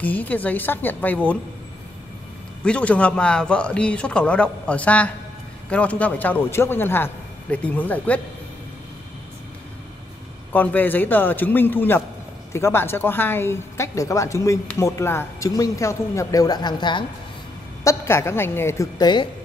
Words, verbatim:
ký cái giấy xác nhận vay vốn. Ví dụ trường hợp mà vợ đi xuất khẩu lao động ở xa, cái đó chúng ta phải trao đổi trước với ngân hàng để tìm hướng giải quyết. Còn về giấy tờ chứng minh thu nhập thì các bạn sẽ có hai cách để các bạn chứng minh. Một là chứng minh theo thu nhập đều đặn hàng tháng, tất cả các ngành nghề thực tế